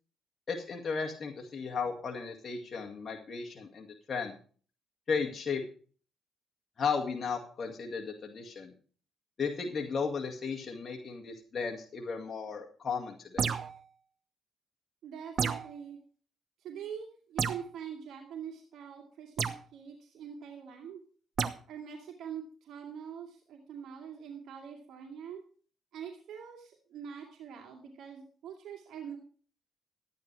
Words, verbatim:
It's interesting to see how colonization, migration, and the trend trade shape how we now consider the tradition. Do you think the globalization making these blends even more common today? Definitely. Today, you can find Japanese style Christmas cakes in Thailand, or Mexican tamales or tamales in California. And it feels natural because cultures are